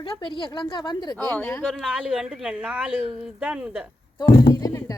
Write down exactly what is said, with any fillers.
பெரிய கிழங்கா வந்திருக்கு. இதுக்கு ஒரு நாலு கண்டு நாலு தான் இந்த தோல்லியில நின்று